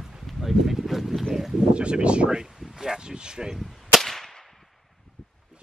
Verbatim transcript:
Like make it go through there. So it should be straight. Yeah, shoot straight.